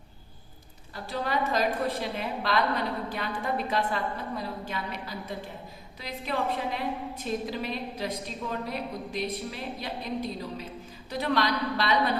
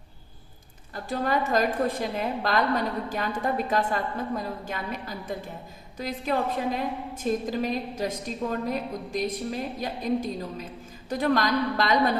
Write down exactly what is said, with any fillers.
अब जो हमारा थर्ड क्वेश्चन है, बाल मनोविज्ञान तथा विकासात्मक मनोविज्ञान में अंतर क्या है, तो इसके ऑप्शन है क्षेत्र में, दृष्टिकोण में, उद्देश्य में या इन तीनों में। तो जो मान बाल